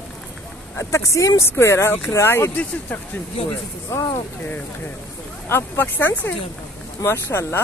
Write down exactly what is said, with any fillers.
Taksim Square, okay, right? Oh, this is Taksim Square. Yeah, this is oh, okay, okay. आप पाकिस्तान से? माशाल्लाह.